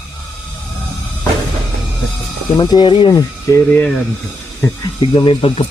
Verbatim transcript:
Naman cherry yan. Cherry yan. Tignan mo yung pagka